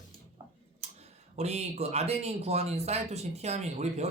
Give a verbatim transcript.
우리 그 아데닌, 구아닌, 사이토신, 티아민 우리 배웠